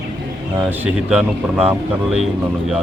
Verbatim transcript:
ਸ਼ਹੀਦਾਂ ਨੂੰ ਪ੍ਰਣਾਮ ਕਰਨ ਲਈ, ਉਹਨਾਂ ਨੂੰ ਯਾਦ